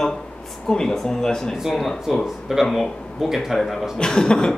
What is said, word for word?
ツッコミが存在しないんですね。そんな、そうです。だからもうボケ垂れ流しで